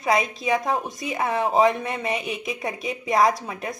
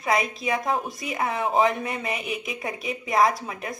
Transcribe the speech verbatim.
fry किया था उसी ऑयल में मैं एक एक करके प्याज, मटर,